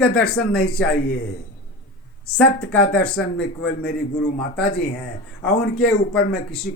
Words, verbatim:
का दर्शन नहीं चाहिए, सत्य का दर्शन में केवल मेरी गुरु माता जी हैं और उनके ऊपर मैं किसी